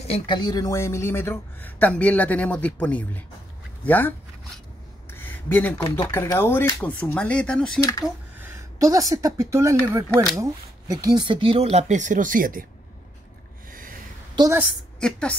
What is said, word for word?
en calibre nueve milímetros, también la tenemos disponible. ¿Ya? Vienen con dos cargadores, con sus maletas, ¿no es cierto? Todas estas pistolas, les recuerdo, de quince tiros, la P cero siete. Todas estas